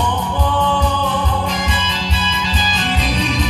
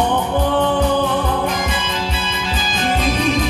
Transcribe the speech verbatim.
(no speech)